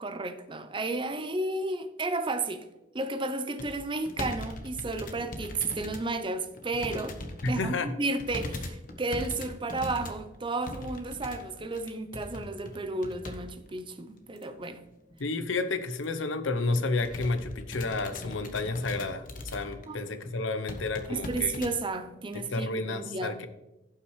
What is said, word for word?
Correcto. Ahí, ahí era fácil. Lo que pasa es que tú eres mexicano y solo para ti existen los mayas, pero déjame decirte que del sur para abajo todo el mundo sabemos que los incas son los de Perú, los de Machu Picchu, pero bueno. Sí, fíjate que sí me suena, pero no sabía que Machu Picchu era su montaña sagrada. O sea, pensé que solamente era Es como que preciosa, tienes estas que ruinas estudiar. arqueológicas.